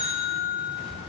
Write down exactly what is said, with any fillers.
(no speech)